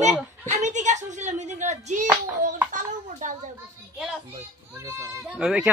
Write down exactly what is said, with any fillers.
আমি ঠিক আছে শুনছিলাম মিটিং করা জি ও সালো উপর ডাল যায় বসে